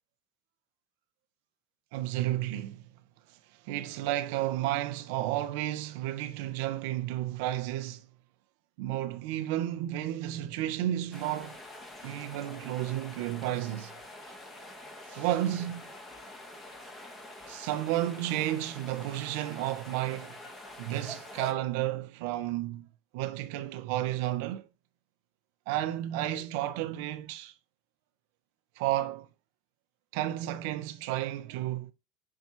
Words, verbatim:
Absolutely. It's like our minds are always ready to jump into crisis mode even when the situation is not even closing to a crisis. Once someone changed the position of my desk calendar from vertical to horizontal, and I started it for ten seconds trying to